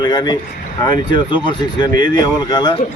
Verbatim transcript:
కానీ ఆయన ఇచ్చిన సూపర్ సిక్స్ కానీ ఏది అమలు కాల